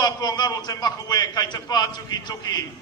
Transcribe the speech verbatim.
Ko ngaro te makawe kai te pātuki tuki.